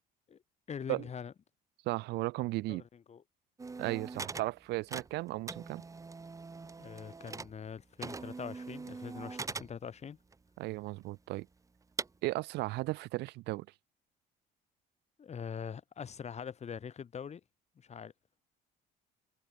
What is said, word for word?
ايرلينج لا، هالاند. صح، هو رقم جديد. ايرلينج هو. ايوه صح. تعرف سنة كام او موسم كام؟ آه، كان ألفين وتلاتة وعشرين ألفين واتنين وعشرين ألفين وتلاتة وعشرين. ايوه مظبوط. طيب، ايه اسرع هدف في تاريخ الدوري؟ آه، اسرع هدف في تاريخ الدوري، مش عارف.